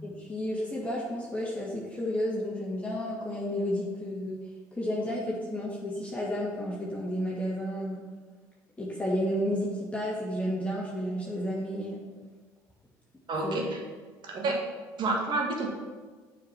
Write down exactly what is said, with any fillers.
Et puis, je sais pas, je pense, ouais, je suis assez curieuse, donc j'aime bien quand il y a une mélodie que, que j'aime bien, effectivement. Je fais aussi Shazam quand je vais dans des magasins et que ça y a une musique qui passe et que j'aime bien, je vais la Shazamer. Ok. Ok, maaf, maaf itu.